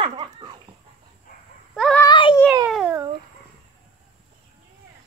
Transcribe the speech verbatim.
Where are you?